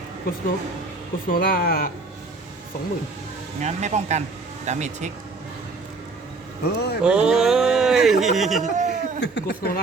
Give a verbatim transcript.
คุสโนคุสโนล่าสองหมื่นงั้นไม่ป้องกันดาเมจเช็คเฮ้ยคุสโนล่า